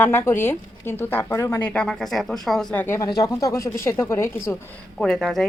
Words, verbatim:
রান্না করি, কিন্তু তারপরেও মানে এটা আমার কাছে এত সহজ লাগে, মানে যখন তখন শুধু সেদ্ধ করে কিছু করে দেওয়া যায়।